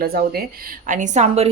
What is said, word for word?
जाऊ दे. आणि सांबर